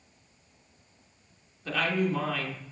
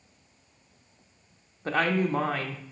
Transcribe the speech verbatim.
But I knew mine.